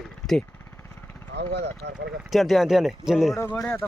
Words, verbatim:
అంతే అంతే అంతే అండి జల్లి